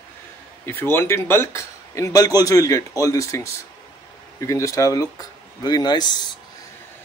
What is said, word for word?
If you want in bulk, in bulk also you'll get all these things. You can just have a look. Very nice.